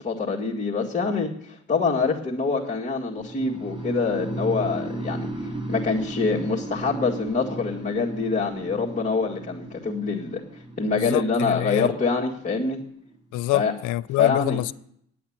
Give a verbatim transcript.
الفترة دي دي بس يعني طبعا عرفت ان هو كان يعني نصيب وكده، ان هو يعني ما كانش مستحبذ ان ادخل المجال دي ده، يعني ربنا هو اللي كان كاتب لي ال- المجال اللي بالظبط انا يعني هي غيرته يعني، فاهمني؟ ف... بالظبط يعني كل واحد بياخد فيعني نصيب.